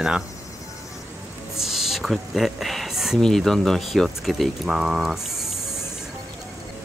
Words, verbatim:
な。これで炭にどんどん火をつけていきます。